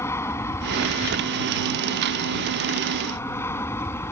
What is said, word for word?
(no speech)